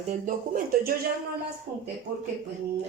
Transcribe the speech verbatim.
del documento. Yo ya no las junté porque pues